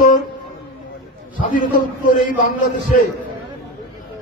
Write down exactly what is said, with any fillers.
স্বাধীনতা উত্তর এই বাংলাদেশে